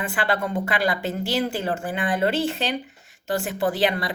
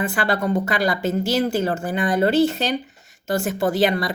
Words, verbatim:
alcanzaba con buscar la pendiente y la ordenada al origen, entonces podían marcar